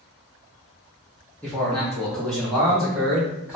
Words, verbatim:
Before an actual collision of arms occurred,